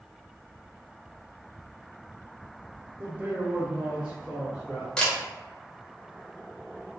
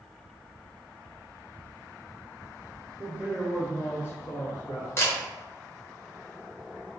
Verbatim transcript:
What bigger was most uh, scrap?